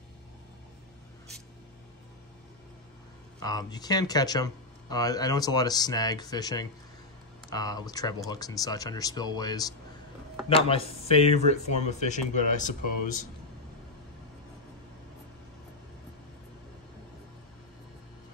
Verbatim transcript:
Um, you can catch them. Uh, I know it's a lot of snag fishing uh, with treble hooks and such under spillways. Not my favorite form of fishing, but I suppose.